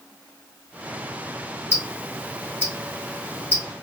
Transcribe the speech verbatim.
(no speech)